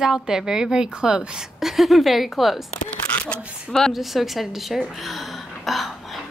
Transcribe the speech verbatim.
out there, very, very close. Very close. Close. But I'm just so excited to share. Oh my